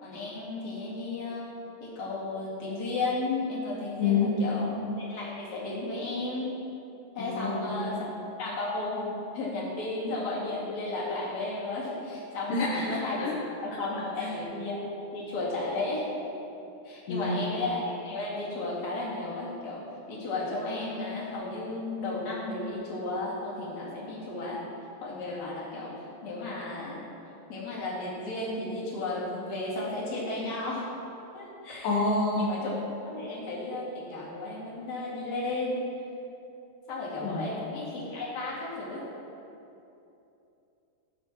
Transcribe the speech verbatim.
Còn em thì em đi, ơ, đi cầu tình duyên, em cầu tình duyên là, Ừm. kiểu, duyên lành thì sẽ đến với em. Thế xong, Ồ. ơ, xong gặp vào hôm nhắn tin xong gọi điện liên lạc lại với em luôn, xong mất hai tiếng xong bọn em mới đi, ơ, đi chùa trả lễ. Nhưng mà em với Ừm. lại người yêu em đi chùa khá là nhiều á, kiểu, đi chùa ở chỗ em là hầu như đầu năm đều đi chùa, xong thỉnh thoảng sẽ đi chùa á. Mọi người bảo là, kiểu, nếu mà nếu mà là liền duyên thì đi chùa về xong sẽ chia tay nhau. Nhưng Ồ! mà trộm vía thì em thấy, ơ, tình cảm của bọn em vẫn, ơ, đi lên. Xong rồi, kiểu, bọn Ừm. em cũng ít khi cãi vã các thứ ấy.